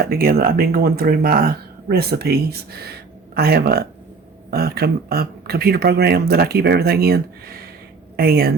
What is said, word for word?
together. I've been going through my recipes. I have a, a, com a computer program that I keep everything in, and